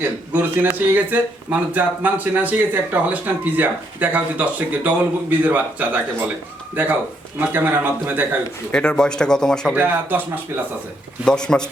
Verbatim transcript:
গরু চেনা শিখে গেছে, মানুষ জাত মান চেনা শিখে গেছে। একটা হলস্টাইন ফ্রিজিয়ান দেখাও যে দর্শককে, ডবল বীজের বাচ্চা যাকে বলে, দেখাও আমার ক্যামেরার মাধ্যমে দেখাও। এটার বয়সটা কত মাস হবে? এটা দশ মাস প্লাস আছে। দশ মাস